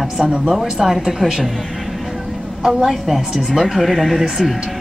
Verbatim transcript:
On the lower side of the cushion. A life vest is located under the seat.